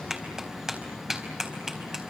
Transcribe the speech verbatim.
(no speech)